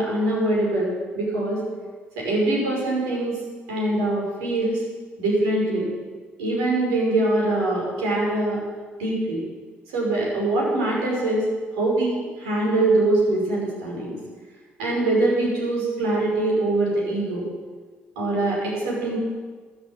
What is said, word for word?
unavoidable because so every person thinks and uh, feels differently even when they are uh, care uh, deeply. So wh- what matters is how we handle those misunderstandings and whether we choose clarity over the ego or uh, accepting